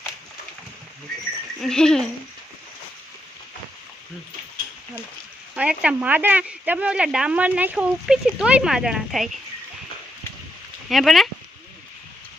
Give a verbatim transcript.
একটা માદણા તમે ઓલા ડામર નાખ્યો ઉપીથી તોય માદણા થાય હે બને